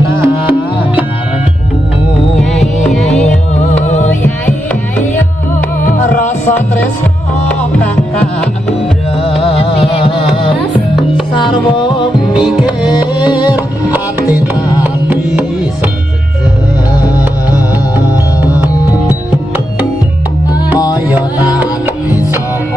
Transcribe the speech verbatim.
rasa tresno kakandhang sarwa mikir ati tapi sajejeg kaya